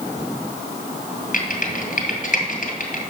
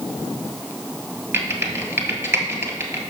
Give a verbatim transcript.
(no speech)